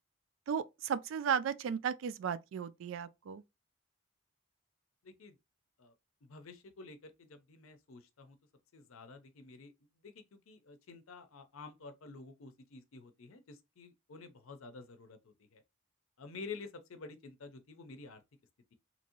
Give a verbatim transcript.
तो सबसे ज़्यादा चिंता किस बात की होती है आपको? देखिए अ, भविष्य को लेकर के जब भी मैं सोचता हूँ तो सबसे ज़्यादा देखिए मेरे देखिए क्योंकि अ, चिंता आ- आम तौर पर लोगों को उसी चीज़ की होती है जिसकी उन्हें बहुत ज़्यादा ज़रूरत होती है। अ, मेरे लिए सबसे बड़ी चिंता जो थी वो मेरी आर्थिक स्थिति।